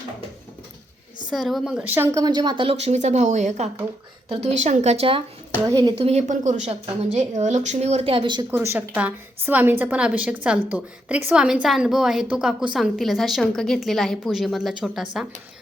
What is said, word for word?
सर्व मंगळ. शंख म्हणजे माता लक्ष्मीचा भाऊ आहे काका. तर तुम्ही शंखाच्या ह्याने तुम्ही हे पण करू शकता, म्हणजे लक्ष्मीवरती अभिषेक करू शकता. स्वामींचा पण अभिषेक चालतो. तर एक स्वामींचा अनुभव आहे तो काकू सांगतीलच. हा शंख घेतलेला आहे पूजेमधला छोटासा.